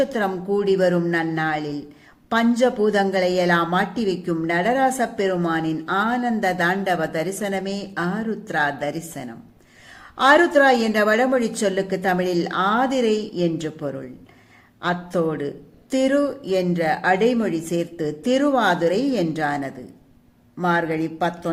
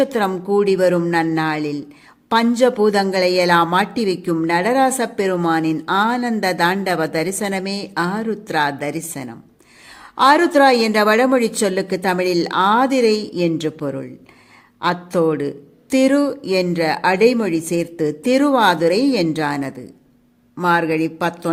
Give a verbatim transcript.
நட்சத்திரம் கூடி வரும் நன்னாளில் பஞ்சபூதங்களை எல்லாம் மாட்டி வைக்கும் நடராச பெருமானின் ஆனந்த தாண்டவ தரிசனமே ஆருத்ரா தரிசனம். ஆருத்ரா என்ற வடமொழி சொல்லுக்கு தமிழில் ஆதிரை என்று பொருள். அத்தோடு திரு என்ற அடைமொழி சேர்த்து திருவாதுரை என்றானது. மார்கழி பத்தொன்பது